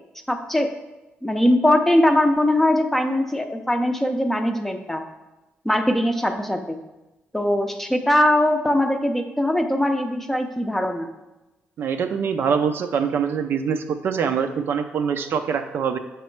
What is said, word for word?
সবচেয়ে মানে ইম্পর্টেন্ট আমার মনে হয় যে ফাইন্যান্সিয়াল ফাইন্যান্সিয়াল যে ম্যানেজমেন্টটা মার্কেটিং এর সাথে সাথে, তো সেটাও তো আমাদেরকে দেখতে হবে। তোমার এই বিষয়ে কি ধারণা? না, এটা তুমি ভালো বলছো, কারণ কি আমরা যদি বিজনেস করতে চাই আমাদের কিন্তু অনেক পণ্য স্টকে রাখতে হবে।